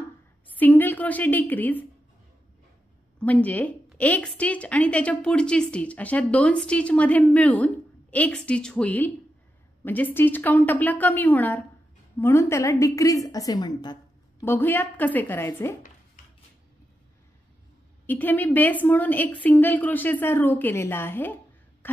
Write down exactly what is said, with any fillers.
Single crochet decrease म्हणजे एक stitch आणि त्याच्या पुढची स्टिच अशा दोन स्टिच मध्ये मिळून एक स्टिच होईल, म्हणजे स्टिच काउंट आपला कमी होणार, म्हणून त्याला डिक्रीज असे म्हणतात. बघूयात कसे करायचे. इथे मी बेस म्हणून एक सिंगल क्रोशेचा रो केलेला आहे.